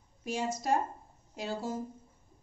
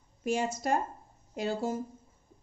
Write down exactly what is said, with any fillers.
পেঁয়াজটা এরকম